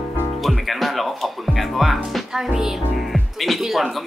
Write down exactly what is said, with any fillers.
ทุกคนเหมือนกันว่าเราก็ขอบคุณเหมือนกันเพราะว่าถ้าไม่มีไม่มีทุกคนก็